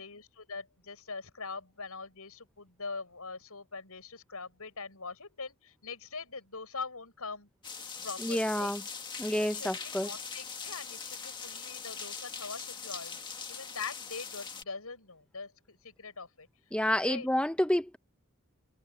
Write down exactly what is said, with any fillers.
they used to that just uh, scrub and all. They used to put the uh, soap and they used to scrub it and wash it. Then next day the dosa won't come properly, right? Yeah, It yes, will of be hot course. next day and it should be fully the dosa tawa should be oily. Even that they do- doesn't know the sec- secret of it. Yeah, it Right? want to be